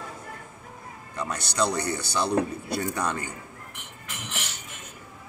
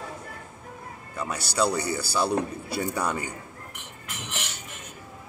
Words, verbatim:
Got my Stella here. Salud, Gentani.